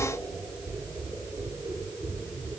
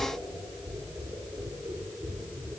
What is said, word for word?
(no speech)